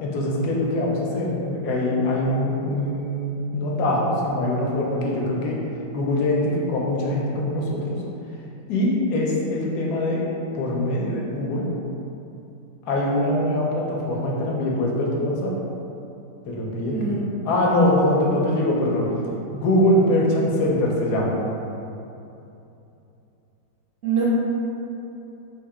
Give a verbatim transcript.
Entonces, ¿qué es lo que vamos a hacer? Hay, hay un, un, un atajo, si no hay una forma que yo creo que Google ya identificó a mucha gente como nosotros, y es el tema de, por medio de Google, hay una nueva plataforma que también puedes ver tu WhatsApp. Te lo envié. Mm. Ah, no, no, no, no te digo, perdón. Google Merchant Center se llama. No.